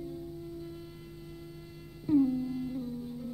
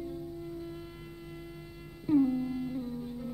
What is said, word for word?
(no speech)